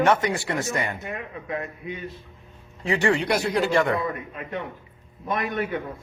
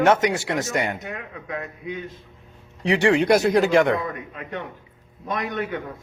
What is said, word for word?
Nothing's going to stand. I don't care about his... You do. You guys are here together. Authority. I don't. My legal